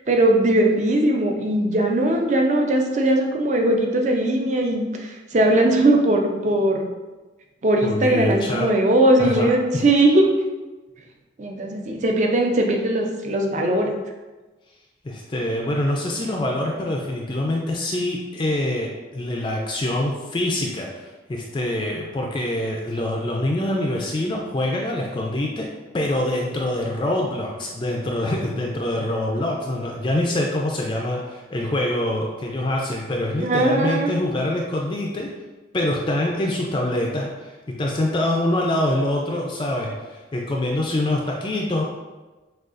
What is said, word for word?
pero divertidísimo. Y ya no, ya no, ya esto ya son como de jueguitos en línea y se hablan solo por, por, por Por Instagram, video así como chat. de voz y Ajá. sí. Y entonces sí, se pierden, se pierden los, los valores. Este, bueno, no sé si los valores, pero definitivamente sí eh, le- la acción física. Este, porque los, los niños de mi vecino juegan al escondite, pero dentro de Roblox, dentro de, dentro de Roblox. No, no, ya ni sé cómo se llama el juego que ellos hacen, pero es literalmente Ajá. jugar al escondite, pero están en su tableta y están sentados uno al lado del otro, ¿sabes? Eh, comiéndose unos taquitos